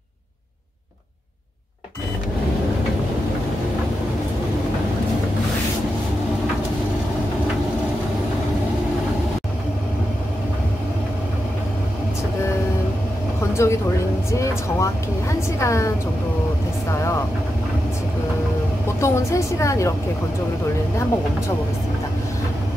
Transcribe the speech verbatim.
지금 건조기 돌린 지 정확히 한 시간 정도 됐어요. 지금 보통은 세 시간 이렇게 건조기를 돌리는데 한번 멈춰 보겠습니다.